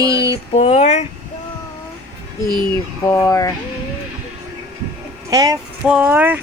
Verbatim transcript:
E for E for F for